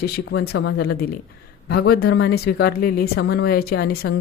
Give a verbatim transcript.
ची शिकवण समाजाला दिली. भागवत धर्माने स्वीकारलेली समन्वयाची आणि संघ